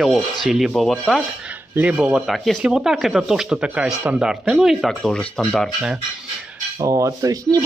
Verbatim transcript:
опции либо вот так, либо вот так. Если вот так, это то, что такая стандартная. Ну и так тоже стандартная. Вот. То есть не